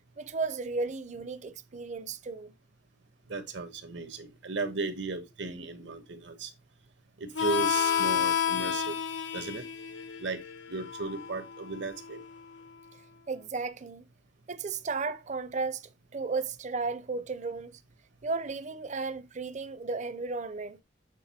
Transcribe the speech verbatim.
which was really unique experience too. That sounds amazing. I love the idea of staying in mountain huts. It feels more immersive, doesn't it? Like you're truly part of the landscape. Exactly. It's a stark contrast to a sterile hotel rooms. You're living and breathing the environment.